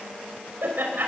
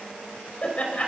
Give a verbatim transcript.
(no speech)